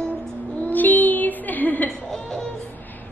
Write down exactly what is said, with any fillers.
Cheese.